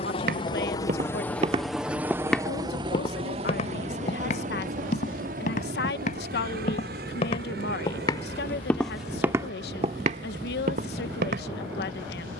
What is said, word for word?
watching the play and supporting it. Multiple second arteries, it has spasms, and I side with the scholarly Commander Maury and discovered that it has the circulation as real as the circulation of blood in animals.